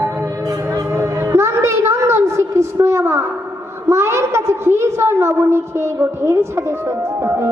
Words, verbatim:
নন্দে নন্দন শ্রীকৃষ্ণই আমার মায়ের কাছে ক্ষীর চর নবনী খেয়ে গোঠের সাজে সজ্জিত হয়ে